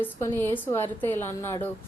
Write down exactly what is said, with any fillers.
చేసుకొని యేసు వారితో ఇలా అన్నాడు,